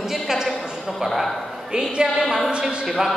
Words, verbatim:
নিজের কাছে প্রশ্ন করা, এই যে আমি মানুষের সেবা